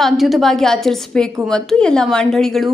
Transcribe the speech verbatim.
ಅದ್ಭುತವಾಗಿ ಆಚರಿಸಬೇಕು ಮತ್ತು ಎಲ್ಲ ಮಂಡಳಿಗಳು